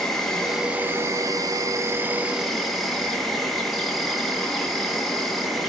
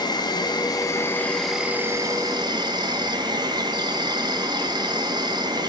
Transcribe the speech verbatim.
(no speech)